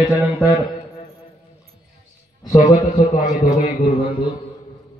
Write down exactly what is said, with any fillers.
त्यानंतर सोबतच होतो आम्ही दोघेही गुरुबंधू।